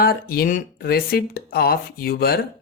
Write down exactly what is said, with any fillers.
are in receipt of your